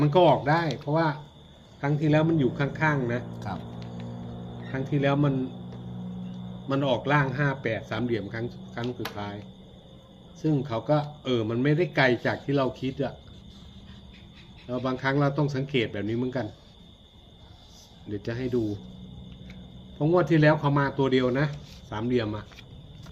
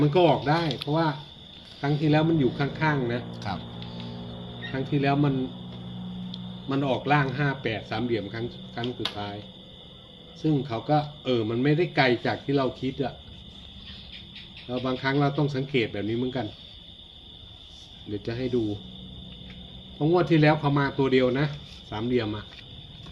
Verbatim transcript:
มันก็ออกได้เพราะว่าครั้งที่แล้วมันอยู่ข้างๆนะครับครั้งที่แล้วมันมันออกล่างห้าแปดสามเหลี่ยมครั้งครั้งสุดท้ายซึ่งเขาก็เออมันไม่ได้ไกลจากที่เราคิดอะเราบางครั้งเราต้องสังเกตแบบนี้เหมือนกันเดี๋ยวจะให้ดูเพราะงวดที่แล้วเขามาตัวเดียวนะสามเหลี่ยมอะ